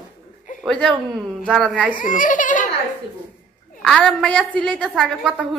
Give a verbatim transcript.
ওই যে যারা আইছিল আর মাইয়া সিলাইতেছে আগে কথা